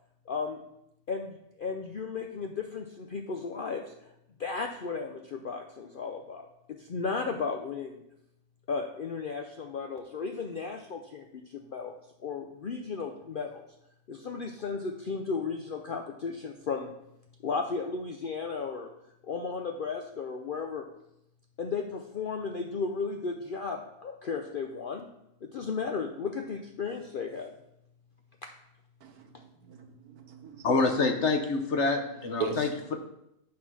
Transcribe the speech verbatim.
Um, and, and you're making a difference in people's lives. That's what amateur boxing is all about. It's not about winning uh, international medals or even national championship medals or regional medals. If somebody sends a team to a regional competition from Lafayette, Louisiana, or Omaha, Nebraska, or wherever, and they perform and they do a really good job, I don't care if they won. It doesn't matter. Look at the experience they had. I want to say thank you for that, and uh, thank you for